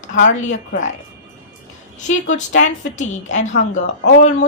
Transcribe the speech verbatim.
hardly a cry. She could stand fatigue and hunger almost